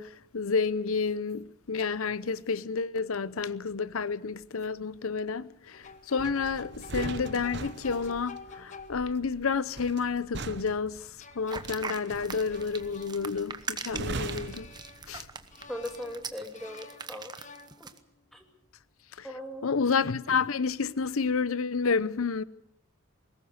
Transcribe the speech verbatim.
zengin. Yani herkes peşinde zaten. Kız da kaybetmek istemez muhtemelen. Sonra Selim de derdi ki ona biz biraz Şeyma'yla takılacağız falan filan derlerdi. Araları bozulurdu. Mükemmel olurdu. Sonra sonra sevgili olurdu falan. O uzak mesafe ilişkisi nasıl yürürdü bilmiyorum. Hmm.